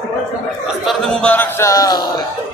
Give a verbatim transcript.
अख्तर मुबारक साहब।